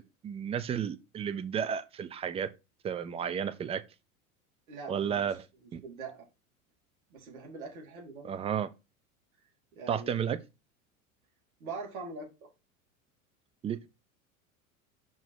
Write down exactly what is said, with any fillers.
الناس ال- اللي بتدقق في الحاجات معينة في الأكل لا ولا؟ مش مش بتدقق، بس بحب الاكل الحلو برضه أها. تعرف تعمل يعني. أكل؟ بعرف اعمل اكل. ليه؟